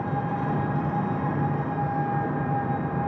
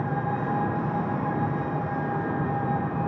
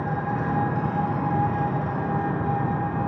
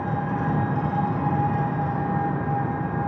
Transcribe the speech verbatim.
(no speech)